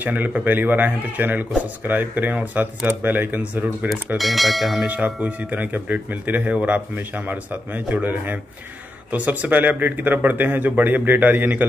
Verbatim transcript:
Channel पर पहली बार आए हैं तो चैनल को सब्सक्राइब करें और साथ ही साथ बेल आइकन ज़रूर प्रेस कर दें ताकि हमेशा आपको इसी तरह की अपडेट मिलती रहे और आप हमेशा हमारे साथ में जुड़े रहें। तो सबसे पहले अपडेट की तरफ बढ़ते हैं। जो बड़ी अपडेट आ रही है निकल